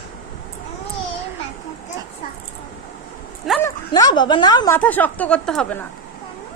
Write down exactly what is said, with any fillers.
না না না বাবা, না মাথা শক্ত করতে হবে না।